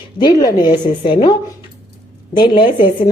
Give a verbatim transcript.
దీంట్లోనే వేసేసాను. దీంట్లో వేసేసిన